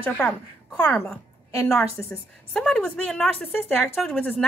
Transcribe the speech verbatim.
your problem. Karma and narcissist. Somebody was being narcissistic. I told you it was this